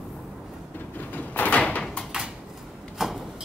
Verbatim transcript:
(no speech)